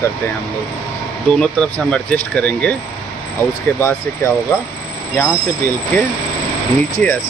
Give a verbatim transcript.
करते हैं हम लोग, दोनों तरफ से हम एडजस्ट करेंगे और उसके बाद से क्या होगा, यहाँ से बेल के नीचे ऐसे